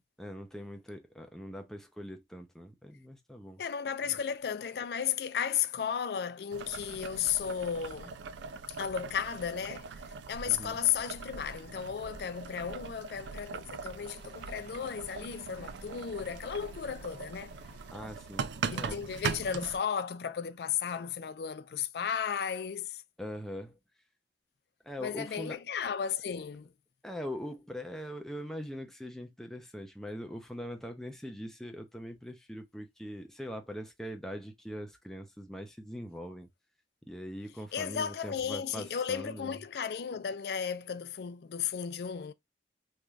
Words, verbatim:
É, não tem muita. Não dá para escolher tanto, né? Mas, mas tá bom. É, não dá para escolher tanto, ainda mais que a escola em que eu sou alocada, né? É uma Uhum. escola só de primário. Então, ou eu pego pré um ou eu pego pré dois. Atualmente eu tô com pré dois ali, formatura, aquela loucura toda, né? Ah, sim. E tem que viver tirando foto para poder passar no final do ano para os pais. Aham. É, Mas o, é o bem funda... legal, assim. É, o, o pré eu, eu imagino que seja interessante, mas o, o fundamental, que nem você disse, eu também prefiro, porque, sei lá, parece que é a idade que as crianças mais se desenvolvem. E aí, conforme o tempo vai Exatamente. Eu lembro com passando. muito carinho da minha época do, fun do Funde um.